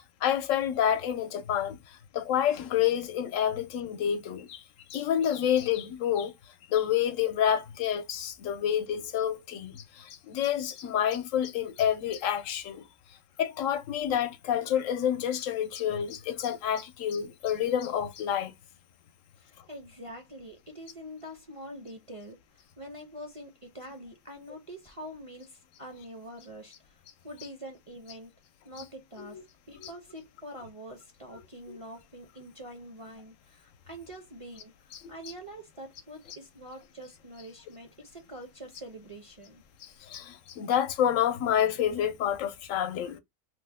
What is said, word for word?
I felt that in Japan, the quiet grace in everything they do. Even the way they move, the way they wrap gifts, the way they serve tea. There's mindful in every action. It taught me that culture isn't just a ritual, it's an attitude, a rhythm of life. Exactly, it is in the small detail. When I was in Italy, I noticed how meals are never rushed. Food is an event, not a task. People sit for hours talking, laughing, enjoying wine, and just being. I realized that food is not just nourishment, it's a culture celebration. That's one of my favorite part of traveling.